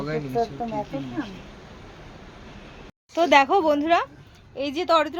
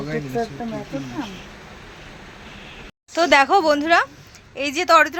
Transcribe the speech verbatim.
তো দেখো বন্ধুরা, এই যে তরিত্র